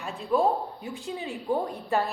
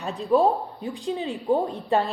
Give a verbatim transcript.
가지고 육신을 입고 이 땅에